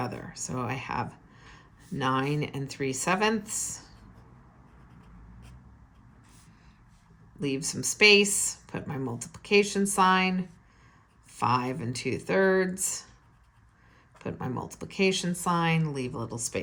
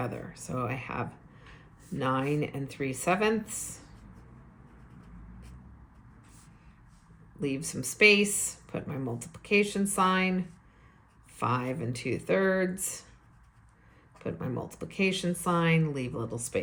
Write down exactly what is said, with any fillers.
together. So I have nine and three sevenths. Leave some space, put my multiplication sign, five and two thirds, put my multiplication sign, leave a little space.